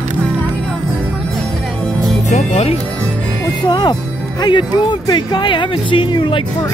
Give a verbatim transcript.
What's up, buddy? What's up? How you doing, big guy? I haven't seen you like for